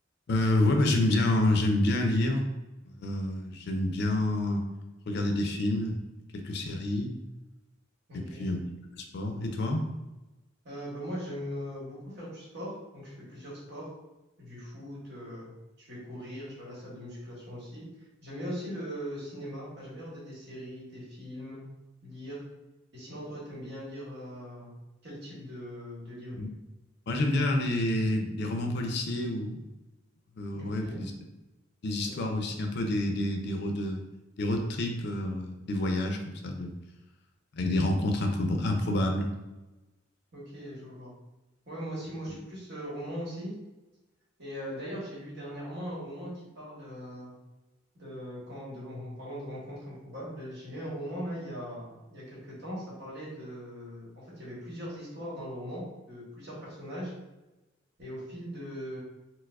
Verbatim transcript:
Euh, ouais, bah, j'aime bien, j'aime bien lire. Euh, j'aime bien regarder des films, quelques séries, et puis un Ok. petit peu de sport. Et toi? Euh, bah, moi, j'aime euh, beaucoup faire du sport. Donc, je fais plusieurs sports. Du foot, euh, je vais courir, je vais à la salle de musculation aussi. J'aime bien aussi le cinéma. Enfin, j'aime bien regarder des séries, des films, lire. Et sinon, toi, t'aimes bien lire euh, quel type de, de livre? Moi, j'aime bien les, les romans policiers ou euh, ouais, puis Ok. des, des histoires aussi, un peu des, des, des road, des road trips, euh, des voyages comme ça, de- avec des rencontres un peu improbables. Ok, je vois. Ouais, moi aussi, moi, je suis plus euh, roman aussi. Et euh, d'ailleurs, j'ai lu dernièrement un roman qui parle euh, de, quand, de- en parlant de rencontres improbables. J'ai lu un roman là il y a, il y a quelques temps. Ça parlait de. En fait, il y avait plusieurs histoires dans le roman, de plusieurs personnages. Et au fil de,